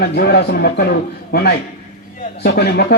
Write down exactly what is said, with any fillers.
జీవరాశుల మొక్కలు ఉన్నాయి. సో కొన్ని మొక్కలు